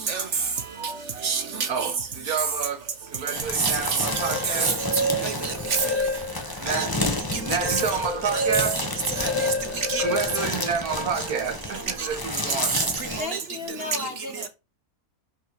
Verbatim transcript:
Oh, did y'all uh, congratulate Nat on my podcast? Nat, Nat, you still on my podcast? Congratulations, Nat, on the podcast. Thank you. No, I didn't.